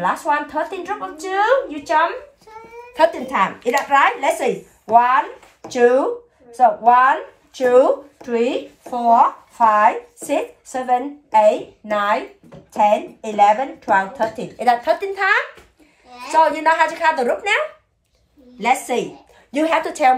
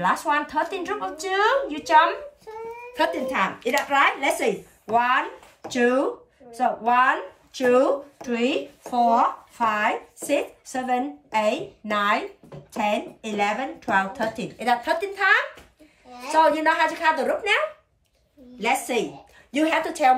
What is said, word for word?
Last one, thirteen drop of two. You jump thirteen times. Is that right? Let's see. One, two. So one, two, three, four, five, six, seven, eight, nine, ten, eleven, twelve, thirteen. Is that thirteen times? Yeah. So you know how to count the rope now? Let's see. You have to tell me.